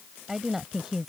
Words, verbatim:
I do not think he's